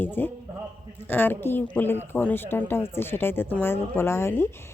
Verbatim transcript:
যে আর কি উপলক্ষে অনুষ্ঠানটা হচ্ছে সেটাই তো তোমাদের বলা হয়নি।